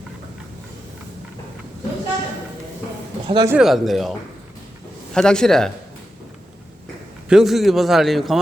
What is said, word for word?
화장실에 갔는데요. 화장실에 병숙이 보살님